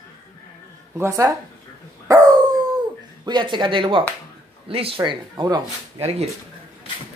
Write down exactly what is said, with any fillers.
Go outside? We gotta take our daily walk. Leash trainer. Hold on. Gotta get it.